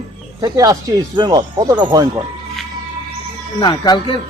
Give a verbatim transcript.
থেকে আসছে ইস্টবেঙ্গল কতটা ভয়ঙ্কর? না, কালকে